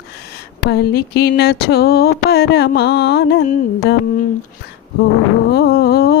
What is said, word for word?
పలికినచో పరమానందం. ఓ